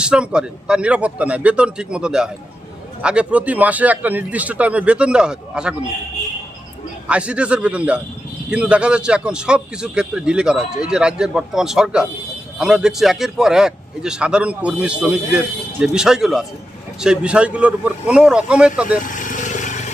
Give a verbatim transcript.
পরিশ্রম করেন তার নিরাপত্তা নাই, বেতন ঠিক মতো দেওয়া হয় না। আগে প্রতি মাসে একটা নির্দিষ্ট টাইমে বেতন দেওয়া হতো আশাকর্মীদের, আইসিডিএসের বেতন দেওয়া হয়, কিন্তু দেখা যাচ্ছে এখন সব কিছুর ক্ষেত্রে ডিলে করা হচ্ছে। এই যে রাজ্যের বর্তমান সরকার, আমরা দেখছি একের পর এক এই যে সাধারণ কর্মী শ্রমিকদের যে বিষয়গুলো আছে সেই বিষয়গুলোর উপর কোনো রকমের তাদের